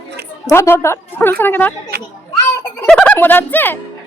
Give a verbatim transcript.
ধর ধর ধর সোনাকে ধর মনে হচ্ছে।